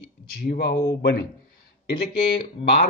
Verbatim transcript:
જીવાઓ બને. એટલે કે બાર